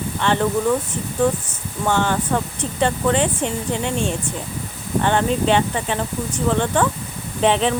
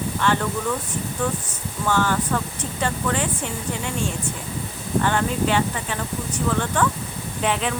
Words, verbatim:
আলুগুলো সিদ্ধ সব ঠিকঠাক করে ছেনে ছেনে নিয়েছে। আর আমি ব্যাগটা কেন খুলছি বলো তো, ব্যাগের